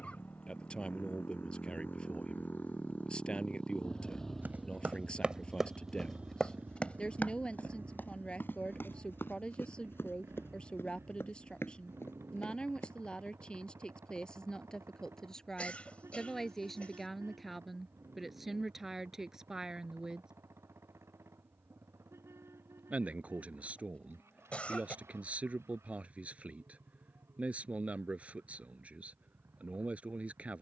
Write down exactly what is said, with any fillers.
at the time when Alban was carried before him, was standing at the altar and offering sacrifice to devils. There is no instance upon record of so prodigious a growth or so rapid a destruction. The manner in which the latter change takes place is not difficult to describe. Civilization began in the cabin, but it soon retired to expire in the woods. And then, caught in a storm, he lost a considerable part of his fleet, no small number of foot soldiers, and almost all his cavalry.